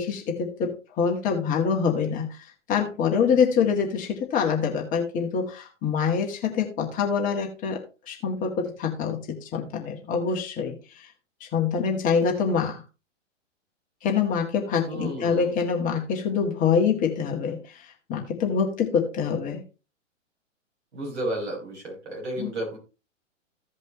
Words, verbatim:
খিস এতে তো ফলটা ভালো হবে না। তারপরেও যদি চলে যেত সেটা তো আলাদা ব্যাপার। কিন্তু মায়ের সাথে কথা বলার একটা সম্পর্ক তো থাকা উচিত সন্তানের অবশ্যই। সন্তানের জায়গা তো মা। কেন মাকে ফাঁকি দিতে হবে? হুম, কেন মাকে শুধু ভয়ই পেতে হবে? মাকে তো ভক্তি করতে হবে। বুঝতে পারলাম বিষয়টা। এটা হুম। কিন্তু আপনি